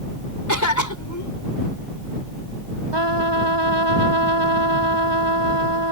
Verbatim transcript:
(no speech)